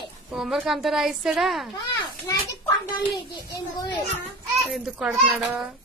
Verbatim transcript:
Homework అంతా రాయిస్తాడా? ఎందుకు కొడుతున్నాడు?